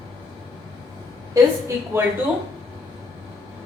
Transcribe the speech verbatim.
is equal to